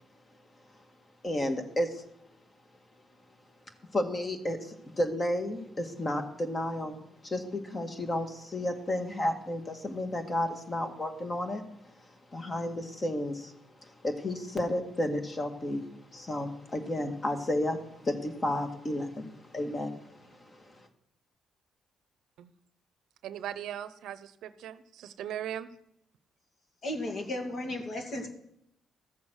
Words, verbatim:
And it's, for me, it's delay is not denial. Just because you don't see a thing happening doesn't mean that God is not working on it behind the scenes. If he said it, then it shall be. So again, Isaiah fifty-five eleven. Amen. Anybody else has a scripture? Sister Miriam? Amen. Good morning. Blessings